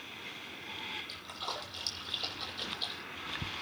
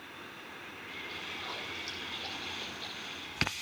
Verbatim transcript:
(no speech)